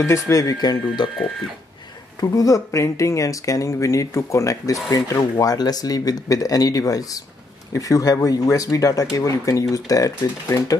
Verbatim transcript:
This way we can do the copy. To do the printing and scanning, we need to connect this printer wirelessly with, with any device. If you have a U S B data cable, you can use that with printer.